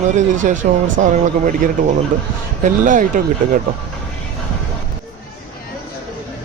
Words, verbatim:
ഇതിന് ശേഷം സാധനങ്ങളൊക്കെ മേടിക്കാനായിട്ട് പോകുന്നുണ്ട്. എല്ലാ ഐറ്റവും കിട്ടും കേട്ടോ.